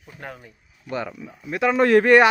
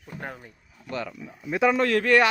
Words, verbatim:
फुटणार नाही. बरं मित्रांनो, हे बी